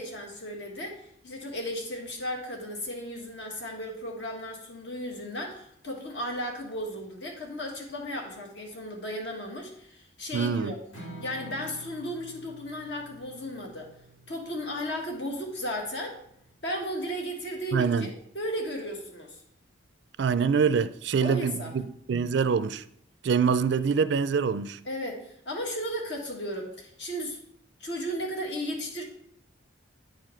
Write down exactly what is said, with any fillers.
geçen söyledi. İşte çok eleştirmişler kadını. Senin yüzünden, sen böyle programlar sunduğun yüzünden toplum ahlakı bozuldu diye. Kadın da açıklama yapmış, artık en sonunda dayanamamış. Şey hmm. diyor, yani ben sunduğum için toplumun ahlakı bozulmadı. Toplumun ahlakı bozuk zaten. Ben bunu dile getirdiğim Aynen. için böyle görüyorsunuz. Aynen öyle. Şeyle bir, bir benzer olmuş. Cem Yılmaz'ın dediğiyle benzer olmuş. Evet. Ama şuna da katılıyorum. Şimdi çocuğu ne kadar iyi yetiştir